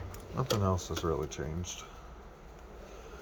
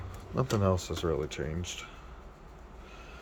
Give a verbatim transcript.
Nothing else has really changed.